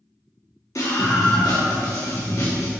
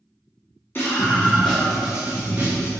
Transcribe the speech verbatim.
(no speech)